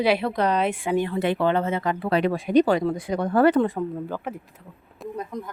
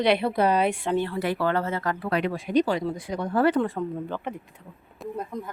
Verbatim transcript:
যাই হোক গাইস, আমি এখন যাই করলা ভাজা কাটবো, কাটে বসাই দিই, পরে তোমাদের সাথে কথা হবে, তোমরা সম্পূর্ণ ব্লগটা দেখতে থাকো। এখন ভাত